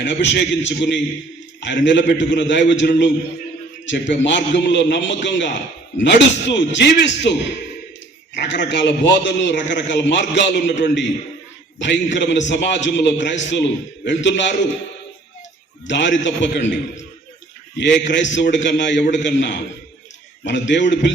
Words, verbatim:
ఆయన అభిషేకించుకుని ఆయన నిలబెట్టుకున్న దైవజనులు చెప్పే మార్గంలో నమ్మకంగా నడుస్తూ జీవిస్తూ రకరకాల బోధలు రకరకాల మార్గాలు ఉన్నటువంటి భయంకరమైన సమాజంలో క్రైస్తవులు వెళ్తున్నారు. దారి తప్పకండి. ఏ క్రైస్తవుడికన్నా ఎవడికన్నా మన దేవుడు